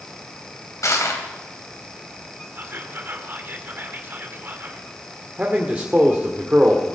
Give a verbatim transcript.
Having disposed of the girl